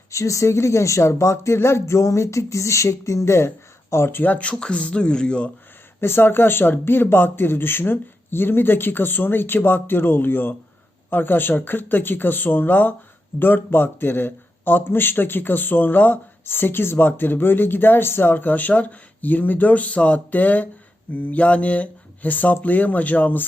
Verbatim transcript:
Şimdi sevgili gençler, bakteriler geometrik dizi şeklinde artıyor. Yani çok hızlı yürüyor. Mesela arkadaşlar bir bakteri düşünün. yirmi dakika sonra iki bakteri oluyor. Arkadaşlar kırk dakika sonra dört bakteri. altmış dakika sonra sekiz bakteri. Böyle giderse arkadaşlar yirmi dört saatte yani hesaplayamayacağımız